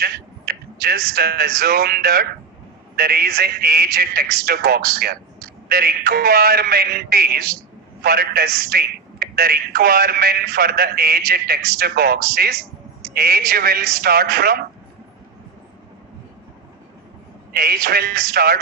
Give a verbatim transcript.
just assume that there is a age text box here. The requirement is for testing. The requirement for the age text box is age will start from age will start